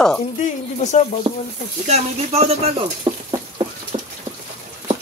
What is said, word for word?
Hindi, hindi basa. Bago malapos. Ika, may bipaw na bago.